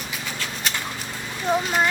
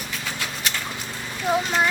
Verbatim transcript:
So much.